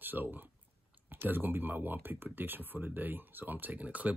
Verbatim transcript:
So that's going to be my one pick prediction for the day. So I'm taking a clip